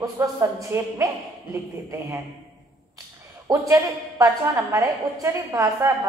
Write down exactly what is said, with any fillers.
उसको संक्षेप में लिख देते हैं। उच्चरित पांचवा नंबर है उच्चरित भाषा